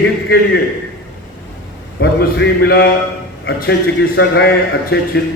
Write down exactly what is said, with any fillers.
हित के लिए पद्मश्री मिला, अच्छे चिकित्सक हैं, अच्छे